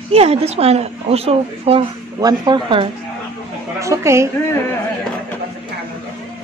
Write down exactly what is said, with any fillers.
Yeah, this one also for one for her. It's okay.